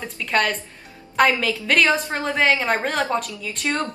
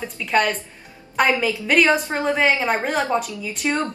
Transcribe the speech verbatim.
It's because I make videos for a living and I really like watching YouTube,